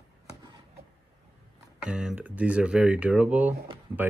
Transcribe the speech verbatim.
And these are very durable. By